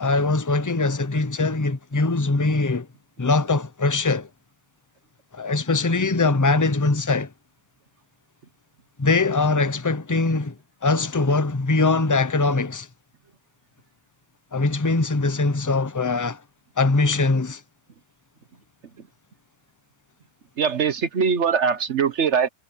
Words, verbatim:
I was working as a teacher. It gives me lot of pressure, especially the management side. They are expecting us to work beyond the academics, uh, which means in the sense of uh, admissions. Yeah, basically, you are absolutely right.